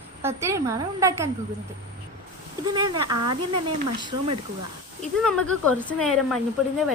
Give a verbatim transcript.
പത്തിരിയുമാണ് ഉണ്ടാക്കാൻ പോകുന്നത്. ഇതിന് ആദ്യം തന്നെ മഷ്റൂം എടുക്കുക. ഇത് നമുക്ക് കുറച്ച് നേരം മഞ്ഞൾപ്പൊടിൻ്റെ